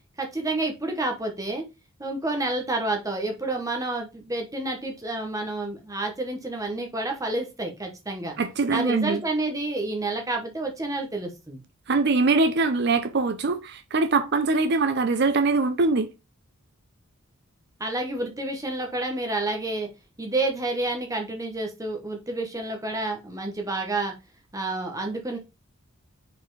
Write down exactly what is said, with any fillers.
ఖచ్చితంగా ఇప్పుడు కాకపోతే ఇంకో నెల తర్వాత ఎప్పుడు మనం పెట్టిన టిప్స్ మనం ఆచరించినవన్నీ కూడా ఫలిస్తాయి ఖచ్చితంగా. రిజల్ట్ అనేది ఈ నెల కాకపోతే వచ్చే నెల తెలుస్తుంది. అంతే ఇమీడియట్‌గా లేకపోవచ్చు. కానీ తప్పనిసరి అయితే మనకు ఆ రిజల్ట్ అనేది ఉంటుంది. అలాగే వృత్తి విషయంలో కూడా మీరు అలాగే ఇదే ధైర్యాన్ని కంటిన్యూ చేస్తూ వృత్తి విషయంలో కూడా మంచి బాగా అందుకుని